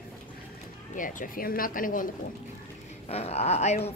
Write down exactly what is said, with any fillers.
Yeah, Jeffy, I'm not gonna go in the pool. Uh, I don't